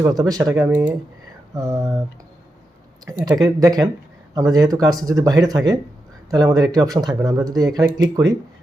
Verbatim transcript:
করতে হবে সেটাকে আমি এটাকে দেখেন আমরা যেহেতু কার্সর যদি বাইরে থাকে তাহলে আমাদের একটি অপশন থাকবে না। আমরা যদি এখানে ক্লিক করি